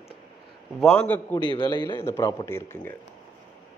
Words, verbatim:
வாங்கக்கூடிய விலையில் இந்த ப்ராப்பர்ட்டி இருக்குங்க.